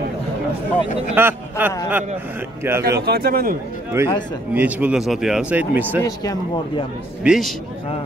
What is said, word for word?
Gap yo'q. Qancha mana u? Voy, necha puldan sotyapsiz, aytmaysiz? besh kami bor deyapmiz. besh? Ha.